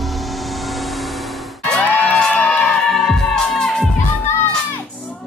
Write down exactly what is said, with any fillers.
(no speech)